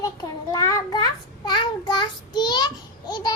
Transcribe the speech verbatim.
দেখুন লাল গাছ, লাল গাছ দিয়ে এটা